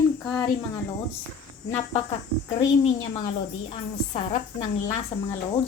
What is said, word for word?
curry mga lods. Napaka-creamy niya mga lodi. Ang sarap ng lasa mga lods.